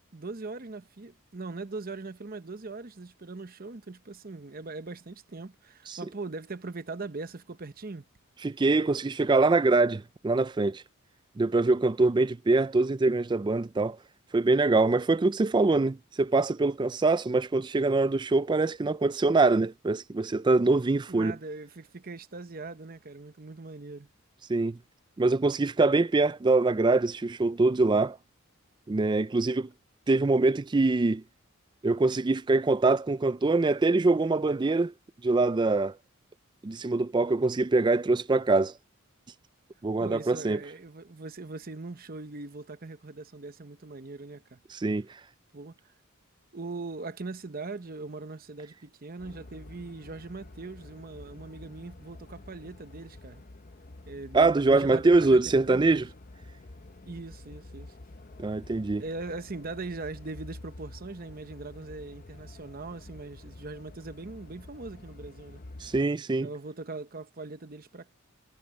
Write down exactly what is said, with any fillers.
doze horas na fila. Não, não é doze horas na fila, mas doze horas esperando o show. Então, tipo assim, é, ba- é bastante tempo. Mas, Se- pô, deve ter aproveitado a beça, ficou pertinho. Fiquei, consegui ficar lá na grade, lá na frente. Deu pra ver o cantor bem de perto, todos os integrantes da banda e tal. Foi bem legal. Mas foi aquilo que você falou, né? Você passa pelo cansaço, mas quando chega na hora do show, parece que não aconteceu nada, né? Parece que você tá novinho em folha. Nada, eu fi- fica extasiado, né, cara? Muito, muito maneiro. Sim. Mas eu consegui ficar bem perto da, da grade, assistir o show todo de lá, né? Inclusive, teve um momento em que eu consegui ficar em contato com o cantor, né? Até ele jogou uma bandeira de lá da, de cima do palco, eu consegui pegar e trouxe para casa. Vou Pô, guardar para isso, sempre. é, vo- você, você ir num show e voltar com a recordação dessa é muito maneiro, né, cara? Sim. Pô, o, aqui na cidade, eu moro numa cidade pequena, já teve Jorge Mateus e uma, uma amiga minha voltou com a palheta deles, cara. É, Ah, do Jorge já, bate, Mateus, o já de teve todos. sertanejo? Isso, isso, isso. Ah, entendi. É, assim, dadas as devidas proporções, né? Imagine Dragons é internacional, assim, mas Jorge Mateus é bem, bem famoso aqui no Brasil, né? Sim, sim. Ela voltou com a, com a palheta deles pra cá.